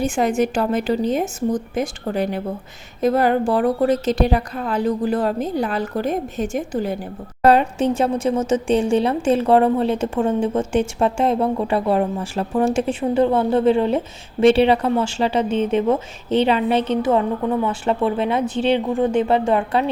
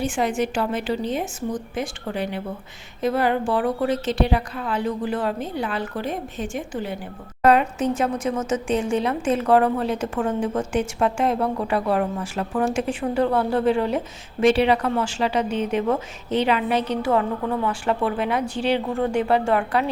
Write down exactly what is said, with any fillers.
সাইজের টমেটো নিয়ে smooth paste করে নেব। এবার বড় করে কেটে রাখা আলুগুলো আমি লাল করে ভেজে তুলে নেব। এবার তিন চামচের মতো তেল দিলাম। তেল গরম হলে তো ফোড়ন দেব তেজপাতা এবং গোটা গরম মশলা। ফোড়ন থেকে সুন্দর গন্ধ বেরোলে বেটে রাখা মশলাটা দিয়ে দেব। এই রান্নায় কিন্তু অন্য কোনো মশলা পড়বে না, জিরের গুঁড়ো দেবার দরকার নেই।